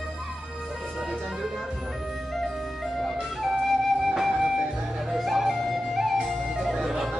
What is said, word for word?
(no speech)